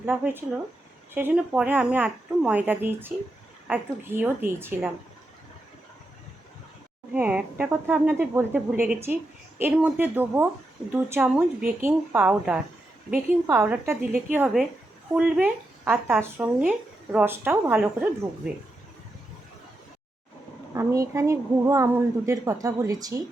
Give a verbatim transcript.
পাতলা হয়েছিল, সেই জন্য পরে আমি আর একটু ময়দা দিয়েছি আর একটু ঘিও দিয়েছিলাম। হ্যাঁ, একটা কথা আপনাদের বলতে ভুলে গেছি, এর মধ্যে দেবো দু চামচ বেকিং পাউডার। বেকিং পাউডারটা দিলে কি হবে, ফুলবে আর তার সঙ্গে রসটাও ভালো করে ঢুকবে। আমি এখানে গুঁড়ো আমুল দুধের কথা বলেছি।